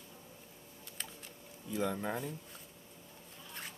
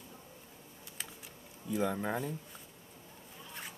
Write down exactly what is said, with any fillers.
Eli Manning.